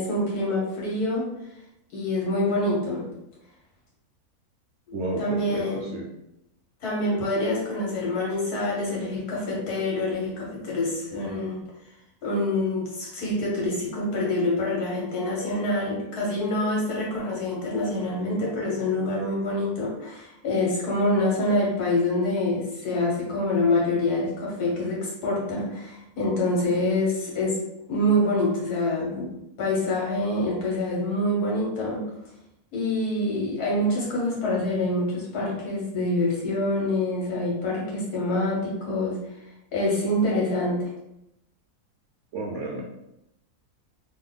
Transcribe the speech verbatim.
Es un clima frío y es muy bonito. Wow, perfecto, También, sí. también podrías conocer Manizales, el eje cafetero. El eje cafetero es un, un sitio turístico imperdible para la gente nacional. Casi no está reconocido internacionalmente, pero es un lugar muy bonito. Es como una zona del país donde se hace como la mayoría del café que se exporta. Entonces es muy bonito, o sea, paisaje, el paisaje es muy bonito. Y hay muchas cosas para hacer, hay muchos parques de diversiones, hay parques temáticos, es interesante. Wow, realmente.